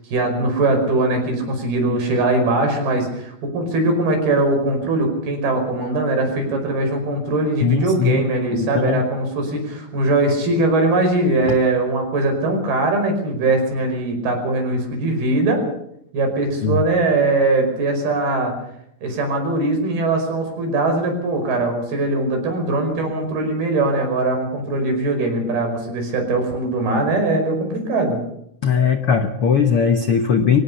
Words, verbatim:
que não foi à toa, né, que eles conseguiram chegar lá embaixo, mas o, con- você viu como é que era o controle, quem estava comandando era feito através de um controle de Sim, sim. videogame ali, sabe? Era como se fosse um joystick. Agora imagine, é uma coisa tão cara, né, que investem ali e tá correndo risco de vida, e a pessoa, né, é, ter essa, esse amadorismo em relação aos cuidados, né? Pô, cara, você vê ali, um- até um drone tem um controle melhor, né? Agora um controle de videogame para você descer até o fundo do mar, né, é meio complicado. É, cara, pois é, isso aí foi bem